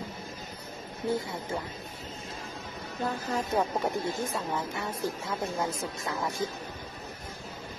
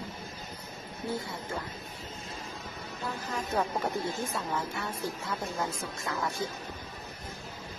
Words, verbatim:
นี่ค่ะตัวราคาตัวปกติอยู่ที่สองร้อยเก้าสิบถ้าเป็นวันศุกร์เสาร์อาทิตย์